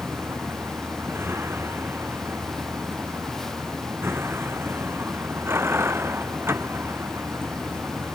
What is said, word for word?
(no speech)